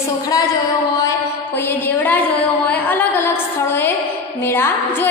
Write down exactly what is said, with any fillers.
સોખડા જોયો હોય, કોઈએ દેવડા જોયો હોય, અલગ અલગ સ્થળોએ મેળા જોયા।